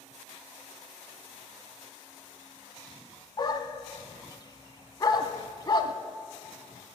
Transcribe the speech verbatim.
(no speech)